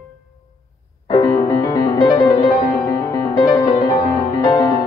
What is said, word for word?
(no speech)